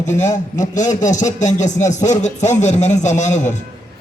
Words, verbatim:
Nükleer dehşet dengesine son vermenin zamanıdır.